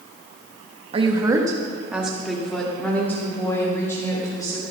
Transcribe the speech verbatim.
"Are you hurt?" asked Bigfoot, running to the boy and reaching out to assist